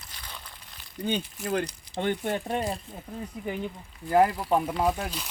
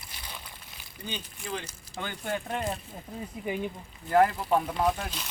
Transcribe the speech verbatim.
ഇനി ഇനി പോര്. അപ്പോൾ ഇപ്പോൾ എത്ര എത്ര ഡിസ്ട്രിക്ട് കഴിഞ്ഞപ്പോൾ? ഞാനിപ്പോൾ പന്ത്രണ്ടാമത്തെ